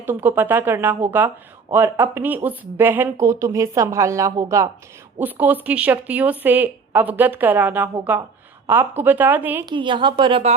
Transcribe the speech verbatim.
तुमको पता करना होगा और अपनी उस बहन को तुम्हें संभालना होगा, उसको उसकी शक्तियों से अवगत कराना होगा। आपको बता दें कि यहाँ पर अब